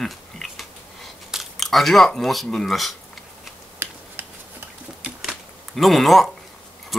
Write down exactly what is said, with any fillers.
うん、味は申し分なし。飲むのは